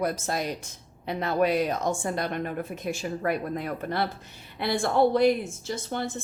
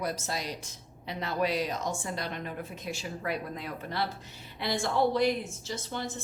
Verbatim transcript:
website, and that way I'll send out a notification right when they open up. And as always, just wanted to